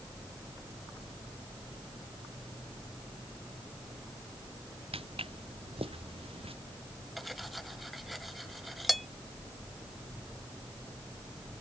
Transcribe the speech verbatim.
(no speech)